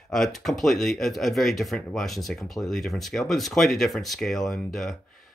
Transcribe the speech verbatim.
Uh, completely, a, a very different, well, I shouldn't say completely different scale, but it's quite a different scale. And uh,